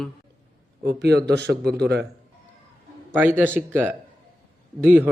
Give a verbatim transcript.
ও প্রিয় দর্শক বন্ধুরা, কায়দা শিক্ষা দুই